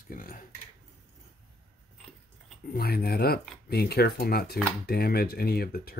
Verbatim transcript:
Just gonna line that up, being careful not to damage any of the turf.